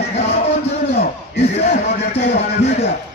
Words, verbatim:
ga sabon jami'a isa ta da